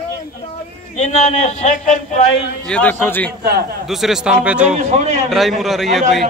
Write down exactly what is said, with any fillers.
जिन्होंने second prize ये देखो जी दूसरे स्थान पे जो ड्राई मूर आ रही है भाई